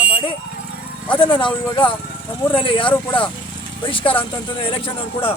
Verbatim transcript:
ಮಾಡಿ ಅದನ್ನು ನಾವು ಇವಾಗ ನಮ್ಮೂರಿನಲ್ಲಿ ಯಾರೂ ಕೂಡ ಬಹಿಷ್ಕಾರ ಅಂತಂತಂದರೆ ಎಲೆಕ್ಷನ್ ಅವರು ಕೂಡ